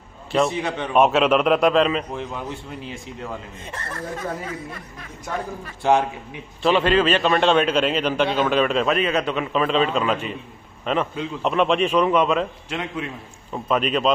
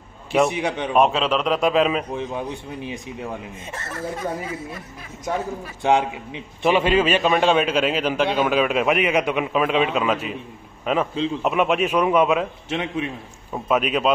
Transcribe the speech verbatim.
क्या किसी का पैर आप कह रहे दर्द रहता है पैर में? कोई बात इसमें नहीं है, सीधे वाले में चार किलोमीटर चार कितनी। चलो फिर भी भैया कमेंट का वेट करेंगे, जनता के कमेंट का वेट करें। भाजी क्या कहते हो, कमेंट का वेट करना चाहिए है ना? बिल्कुल। अपना भाजी शोरूम कहाँ पर है? जनकपुरी में। भाजी के पास